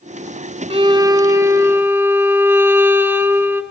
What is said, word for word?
(no speech)